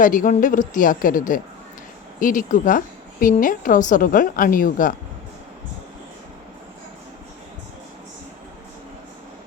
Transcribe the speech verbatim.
കരി കൊണ്ട് വൃത്തിയാക്കരുത്. ഇരിക്കുക, പിന്നെ ട്രൗസറുകൾ അണിയുക.